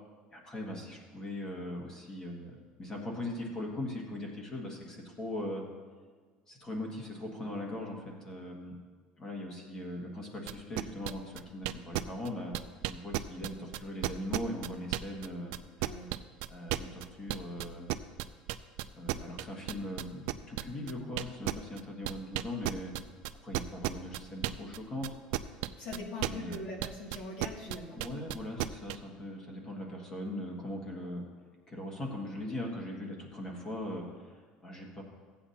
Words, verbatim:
Et après, bah, si je pouvais, heu, aussi, heu mais c'est un point positif pour le coup, mais si je pouvais dire quelque chose, bah, c'est que c'est trop, heu, c'est trop émotif, c'est trop prenant à la gorge en fait, hem, voilà, il y a aussi, heu, le principal suspect justement donc qui soit kidnappé par les parents, bah, on voit qu'il aime torturer les animaux et on voit les scènes, heu heu, de torture, heu heu, alors que c'est un film, heu, tout public je crois, je sais même pas s'il est interdit aux moins de douze ans, mais après il y a pas vraiment de scènes trop choquantes. Ça dépend un peu de la personne qui regarde finalement. Ouais, voilà, c'est ça, c'est un peu ça dépend de la personne, heu, comment qu'elle, heu, qu'elle ressent. Comme je l'ai dit, hein, quand j'ai vu la toute première fois, heu, bah, j'ai pas